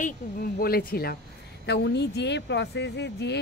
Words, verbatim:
বলেছিলাম। তা উনি যে প্রসেসে যে